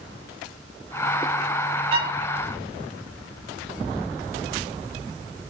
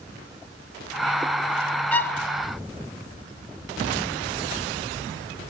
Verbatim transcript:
(no speech)